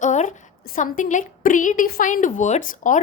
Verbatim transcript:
or something like predefined words or